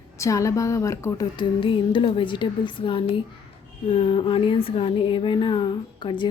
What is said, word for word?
చాలా బాగా వర్కౌట్ అవుతుంది. ఇందులో వెజిటేబుల్స్ కానీ ఆనియన్స్ కానీ ఏవైనా కట్ చేసి